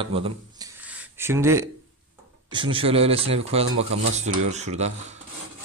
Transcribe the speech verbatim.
Bakmadım. Şimdi şunu şöyle öylesine bir koyalım bakalım nasıl duruyor şurada.